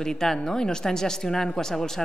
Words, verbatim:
No? I no estan gestionant qualsevol servei